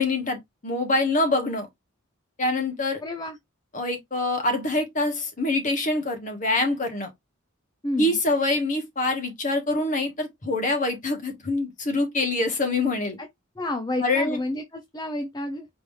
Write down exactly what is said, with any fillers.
मिनिटात मोबाईल न बघणं. त्यानंतर अरे वाह! अ, एक अ, अर्धा एक तास मेडिटेशन करणं, व्यायाम करणं. ही हं. सवय मी फार विचार करून नाही, तर थोड्या वैतागातून सुरू केली असं मी म्हणेल. अच्छा, वैताग कारण म्हणजे कसला वैताग?